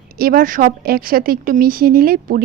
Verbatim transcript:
এবার সব একসাথে একটু মিশিয়ে নিলেই পুডিং